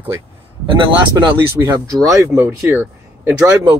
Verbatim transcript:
And then last but not least, we have drive mode here. In drive mode,